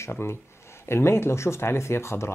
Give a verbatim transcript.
شرني. الميت لو شفت عليه ثياب خضراء